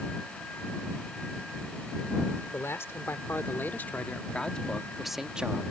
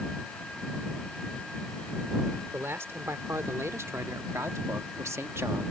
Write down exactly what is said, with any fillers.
The last and by far the latest writer of God's book was Saint John.